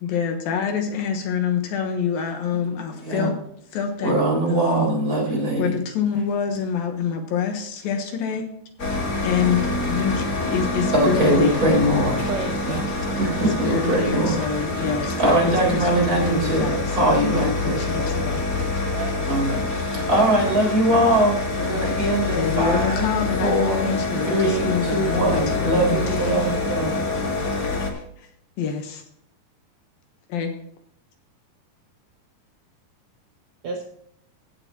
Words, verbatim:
Yeah, God is answering. I'm telling you, I um I felt yeah. felt that. We're on the um, wall and love you, lady. Where the tumor was in my in my breast yesterday, and it, it's okay. We pray more. Pray. We pray more. So, yeah, all right, Doctor Robin, I need to call you back. Okay. All right, love you all. We're gonna end in five, four, three, two, one. Love you, love you. Yes. Hey. Yes.